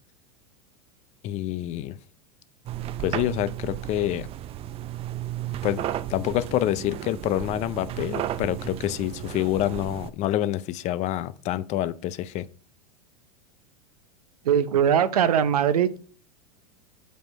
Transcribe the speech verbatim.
Y pues sí, o sea, creo que pues tampoco es por decir que el problema era Mbappé, pero creo que sí, su figura no, no le beneficiaba tanto al P S G. Sí, cuidado que a Real Madrid